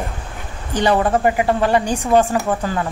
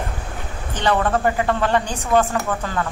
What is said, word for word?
ఇలా ఉడకపెట్టడం వల్ల నీసు వాసన పోతుందన్నమాట.